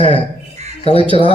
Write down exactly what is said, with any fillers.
தலைச்சரா